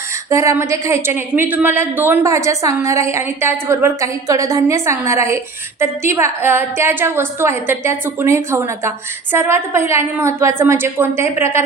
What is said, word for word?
घरामध्ये खायच्या नाहीत। मी तुम्हाला दोन भाज्या सांगणार आहे आणि त्याचबरोबर काही कडधान्य सांगणार आहे, तर ती त्या ज्या वस्तू आहेत तर त्या चुकूनही खाऊ नका। सर्वात पहिला आणि महत्त्वाचं म्हणजे कोणत्याही प्रकार